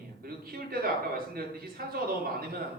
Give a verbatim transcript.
그리고 키울 때도 아까 말씀드렸듯이 산소가 너무 많으면 안